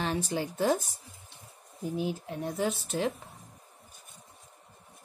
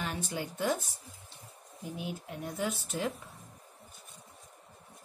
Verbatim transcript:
hands like this. We need another strip.